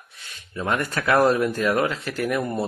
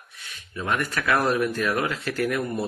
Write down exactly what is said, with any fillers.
Lo más destacado del ventilador es que tiene un motor